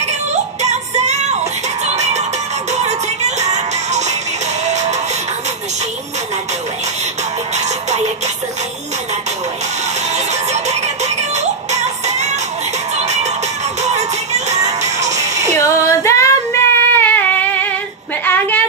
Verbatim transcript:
You're the man, but I got